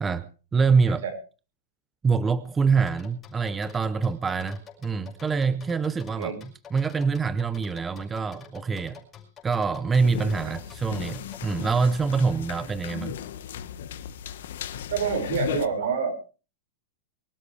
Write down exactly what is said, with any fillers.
อ่ะเริ่มมีแบบใช่บวกลบคูณหารอะไรอย่างเงี้ยตอนประถมปลายนะอืมก็เลยแค่รู้สึกว่าแบบอืมมันก็เป็นพื้นฐานที่เรามีอยู่แล้วมันก็โอเคอ่ะก็ไม่มีปัญหาช่วงนี้อืมแล้วช่วงประถมดาบเป็นยังไงบ้างก็ว่าผมที่อยากจะบอกนะว่า